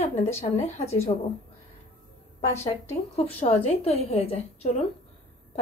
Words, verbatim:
আপনাদের সামনে হাজির হব। পাঁচ শাকটি খুব সহজেই তৈরি হয়ে যায়। চলুন